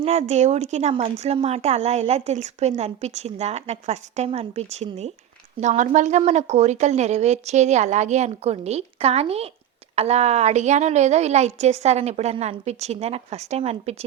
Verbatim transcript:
నా దేవుడికి నా మనసులో మాట అలా ఎలా తెలిసిపోయింది అనిపించిందా? నాకు ఫస్ట్ టైమ్ అనిపించింది. నార్మల్‌గా మన కోరికలు నెరవేర్చేది అలాగే అనుకోండి. కానీ అలా అడిగానో లేదో ఇలా ఇచ్చేస్తారని ఎప్పుడన్నా అనిపించిందా? నాకు ఫస్ట్ టైమ్ అనిపించింది.